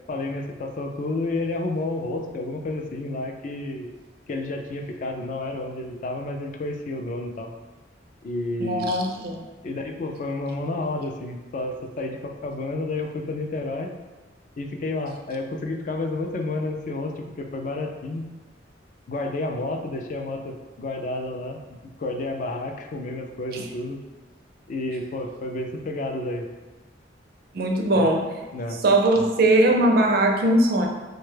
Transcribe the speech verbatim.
falei minha situação tudo e ele arrumou um hostel, alguma coisa assim lá que, que ele já tinha ficado, não era onde ele estava, mas ele conhecia o dono e tal. E, Nossa. E daí, pô, foi uma mão na roda, assim, só, só saí de Copacabana, daí eu fui pra Niterói e fiquei lá. Aí eu consegui ficar mais uma semana nesse hostel, porque foi baratinho. Guardei a moto, deixei a moto guardada lá, guardei a barraca, comendo as coisas, tudo. E, pô, foi bem sossegado daí. Muito bom. Não. Só você, uma barraca e um sonho.